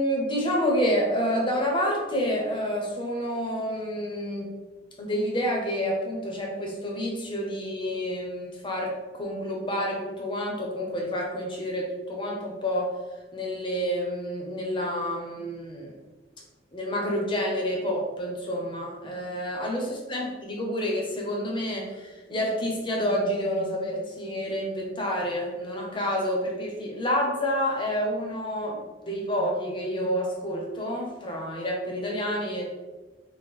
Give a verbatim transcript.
Mhmm, diciamo che, uhm, da una parte, uhm, sono, mhmm, dell'idea che appunto c'è questo vizio di, mhmm, far conglobare tutto quanto, o comunque di far coincidere tutto quanto un po' nelle mhmm, nella mhmm, nel macro genere pop insomma. Ehm, allo stesso tempo ti dico pure che secondo me gli artisti ad oggi devono sapersi reinventare. Non a caso, per dirti, Lazza è uno dei pochi che io ascolto tra i rapper italiani